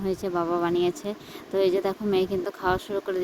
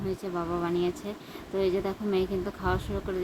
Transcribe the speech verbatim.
হয়েছে, বাবা বানিয়েছে। তো এই যে দেখো মেয়ে কিন্তু খাওয়া শুরু করে